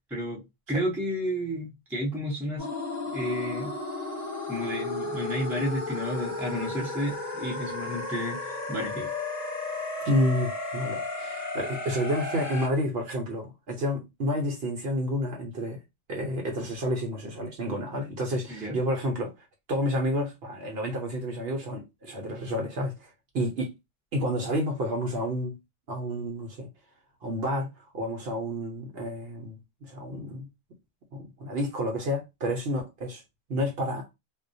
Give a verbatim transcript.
pero creo que, que hay como zonas eh, como de, donde hay bares destinados a, a conocerse y principalmente bares gay. Mm, vale. Eh, El problema es que en Madrid, por ejemplo, es que no hay distinción ninguna entre eh, heterosexuales y homosexuales, ninguna, ¿vale? Entonces, yo, Ya. por ejemplo, todos mis amigos, bueno, el noventa por ciento de mis amigos son, son heterosexuales, ¿sabes? Y, y, y cuando salimos, pues vamos a un, a un, no sé, a un bar o vamos a un, eh, o sea, un- un- una disco, lo que sea, pero eso no es, no es para